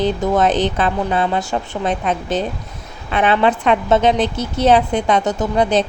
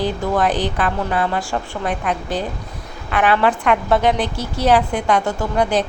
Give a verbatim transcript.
এই দোয়া এই কামনা আমার সব সময় থাকবে। আর আমার ছাদ বাগানে কি কি আছে তা তো তোমরা দেখ